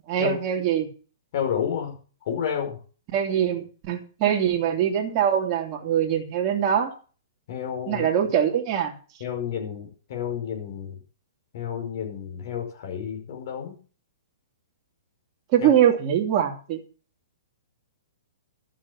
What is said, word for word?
Heo, heo, heo gì? heo rủ, hủ rêu. Heo gì? Heo gì mà đi đến đâu là mọi người nhìn theo đến đó. Cái này là Heo, đố chữ đó nha. heo nhìn, heo nhìn, heo nhìn, heo thị, đúng đúng. Thế cứ Heo, heo thị hoài thì